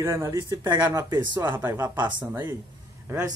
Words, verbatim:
Tirando ali, se pegar numa pessoa, rapaz, vai passando aí,